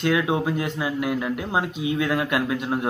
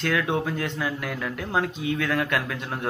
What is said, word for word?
Share open చేసిన వెంటనే ఏంటంటే మనకి ఈ విధంగా కనిపించడం జరుగుతుంది.